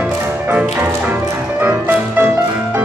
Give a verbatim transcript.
(no speech)